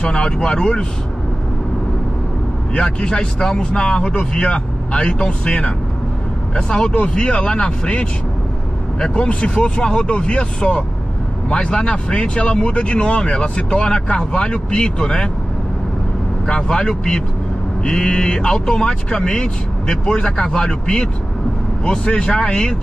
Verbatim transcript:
de Guarulhos. E aqui já estamos na rodovia Ayrton Senna. Essa rodovia lá na frente é como se fosse uma rodovia só, mas lá na frente ela muda de nome, ela se torna Carvalho Pinto, né? Carvalho Pinto. E automaticamente, depois da Carvalho Pinto, você já entra